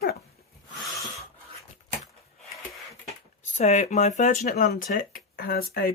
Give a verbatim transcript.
So my Virgin Atlantic has a